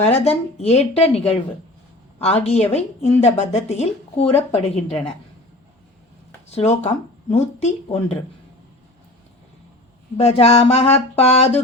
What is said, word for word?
பரதன் ஏற்ற நிகழ்வு ஆகியவை இந்த பத்ததியில் கூறப்படுகின்றன. ஸ்லோகம் நூற்றி ஒன்று. பஜாமஹ பாது